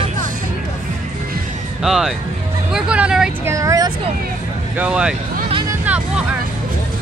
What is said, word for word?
Hi. We're going on a ride together, alright? Let's go. Go away. I'm in that water.